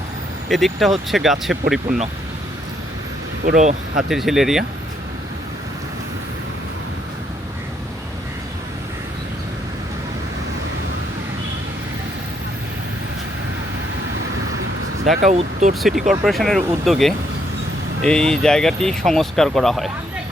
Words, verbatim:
এদিকটা হচ্ছে গাছে পরিপূর্ণ পুরো হাতিরঝিল এরিয়া। ঢাকা উত্তর সিটি কর্পোরেশনের উদ্যোগে এই জায়গাটি সংস্কার করা হয়।